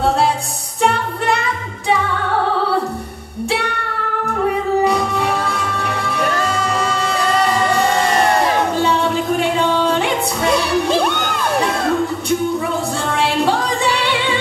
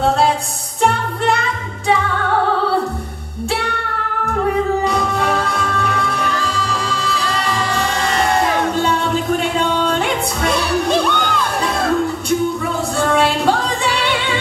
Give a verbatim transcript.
Let's stuff that down, down with love. Love liquidate all its friends.